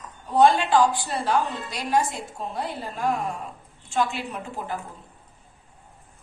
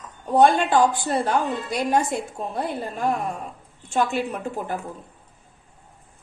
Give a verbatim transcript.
Walnut optional தான், உங்களுக்கு வேணும்னா சேர்த்துக்கோங்க, இல்லைன்னா சாக்லேட் மட்டும் போட்டால் போதும்.